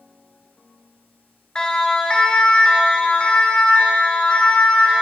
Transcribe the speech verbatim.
(no speech)